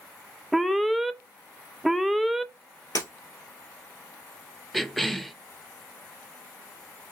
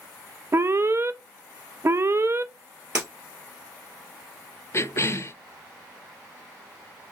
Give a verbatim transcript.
(no speech)